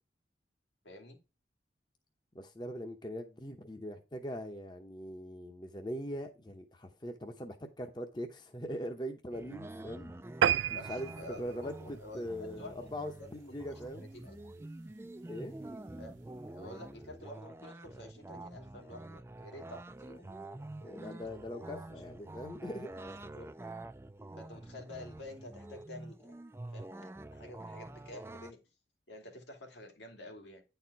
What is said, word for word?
فاهمني؟ بس ده بالامكانيات دي دي محتاجه يعني ميزانيه يعني حرفيا. انت مثلا محتاج كارت ار تي اكس اربعين تمانين فاهم، مش عارف رامات عنده واحد اربعة وستين ممكن جيجا يخش في فاهم. تلاتين ألف. ايه بقول لك الكارت لوحده ممكن يدخل في عشرين تلاتين ألف، فاهم؟ اللي هو ريت أرقام كبيرة. يعني ده, ده لو كفى يعني فاهم. فأنت متخيل بقى الباقي أنت هتحتاج تعمل، فاهم؟ حاجة من حاجات بكام والدنيا، يعني أنت هتفتح فتحة جامدة قوي يعني.